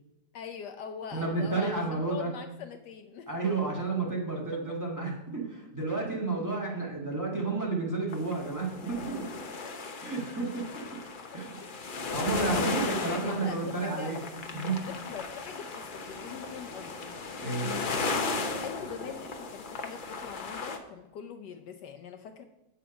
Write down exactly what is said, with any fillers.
ايوه، او كنا او او بنتريق على يقسمهم الموضوع ده. معاك سنتين. ايوه عشان لما تكبر ت- تفضل معاك. دلوقتي الموضوع احنا دلوقتي هم اللي بينزلوا يجيبوها يا جماعه. هم اللي عارفين الكلام ده، احنا لا، دي بنتريق عليه. حاجه دي حاجه دي حاجه تخص كلنا فيهم غلط. ايه. ايام زمان احنا كان في حاجات بتطلع مننا كان كله بيلبسها، يعني انا فاكره